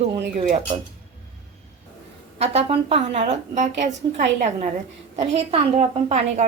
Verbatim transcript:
धुवून घेऊया आपण. आता आपण पाहणार आहोत बाकी अजून काही लागणार आहे. तर हे तांदूळ आपण पाणी काढून